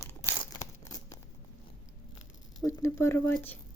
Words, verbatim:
Хоть не порвать.